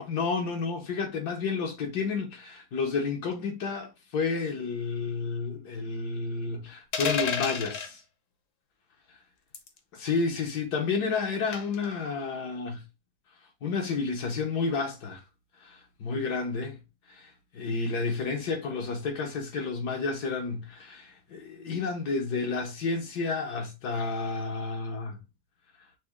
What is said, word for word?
No, no, no, fíjate, más bien los que tienen los de la incógnita fue el, el- fueron los mayas. Sí, sí, sí, también era, era una, una civilización muy vasta, muy grande, y la diferencia con los aztecas es que los mayas eran, eh, iban desde la ciencia hasta